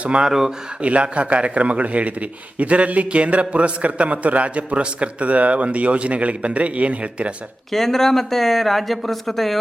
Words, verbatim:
ಸುಮಾರು ಇಲಾಖಾ ಕಾರ್ಯಕ್ರಮಗಳು ಹೇಳಿದ್ರಿ. ಇದರಲ್ಲಿ ಕೇಂದ್ರ ಪುರಸ್ಕೃತ ಮತ್ತು ರಾಜ್ಯ ಪುರಸ್ಕೃತದ ಒಂದು ಯೋಜನೆಗಳಿಗೆ ಬಂದರೆ ಏನು ಹೇಳ್ತೀರಾ ಸರ್? ಕೇಂದ್ರ ಮತ್ತು ರಾಜ್ಯ ಪುರಸ್ಕೃತ